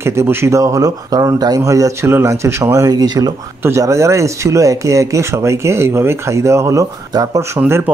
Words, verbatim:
খেতে বসিয়ে দেওয়া হলো, কারণ টাইম হয়ে যাচ্ছিলো, লাঞ্চের সময় হয়ে গিয়েছিল। তো যারা যারা এসেছিলো একে একে সবাইকে এইভাবে খাইয়ে দেওয়া হলো। তারপর সন্ধ্যের